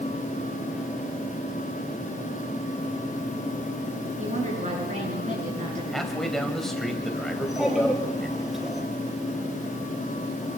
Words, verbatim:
He wondered why the rain hinted not to. Halfway down the street, the driver pulled up